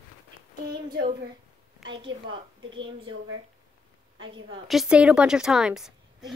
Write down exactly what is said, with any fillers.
Game's over. I give up. The game's over. I give up. Just say it a bunch of times.